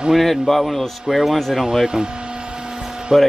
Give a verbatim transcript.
I went ahead and bought one of those square ones. I don't like them. But I